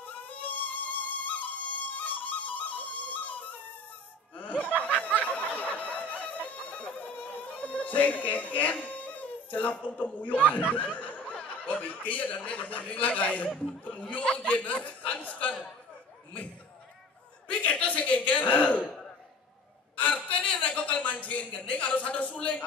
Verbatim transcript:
Sing keken celapung temuyung. Oh pikir dan ini temuyung lagi. Temuyung jenis kan meh. Pikir itu sing keken. Artinya reko kal mancing gendeng harus ada suling.